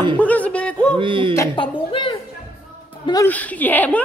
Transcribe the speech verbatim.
Mă, că să bine cu un tec pe mugă? Mă, nu știe, mă.